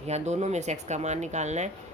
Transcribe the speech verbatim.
यहाँ दोनों में से x का मान निकालना है।